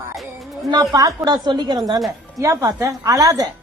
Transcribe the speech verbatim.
நான் பார்க்க கூடாது சொல்லிக்கிறேன் தானே. ஏன் பார்த்த? அழாத.